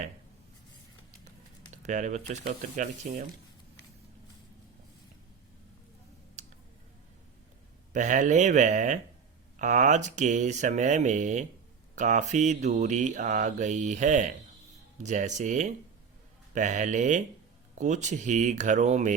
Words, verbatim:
तो प्यारे बच्चों इसका उत्तर क्या लिखेंगे हम? पहले वह आज के समय में काफ़ी दूरी आ गई है। जैसे पहले कुछ ही घरों में